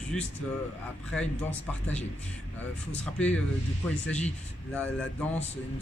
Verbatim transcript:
juste euh, après une danse partagée. Il euh, faut se rappeler euh, de quoi il s'agit. La, la danse, une